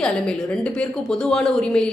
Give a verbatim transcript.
அலமேலு ரெண்டு பேருக்கும் பொதுவான உரிமை